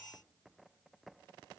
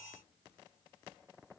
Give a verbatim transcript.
(no speech)